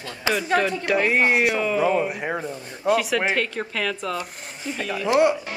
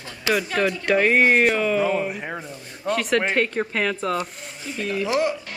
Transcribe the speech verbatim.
Dude, dude, damn. Row of hair down here. Oh, she said, wait. Take your pants off.